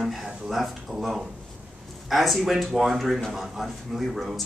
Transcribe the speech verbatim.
had left alone. As he went wandering among unfamiliar roads,